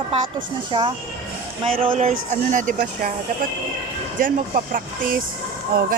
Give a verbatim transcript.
Sapatos na siya. May rollers, ano na diba siya. Dapat dyan magpa-practice. O,